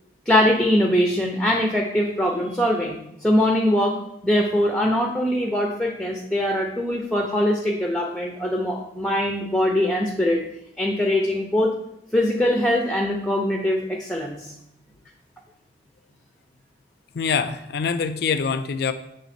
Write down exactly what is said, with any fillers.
clarity, innovation, and effective problem solving. So, morning walk, therefore, are not only about fitness, they are a tool for holistic development of the mo- mind, body, and spirit, encouraging both physical health and cognitive excellence. Yeah, another key advantage of